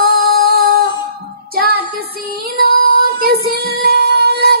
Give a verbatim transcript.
चाक सीनों के सिले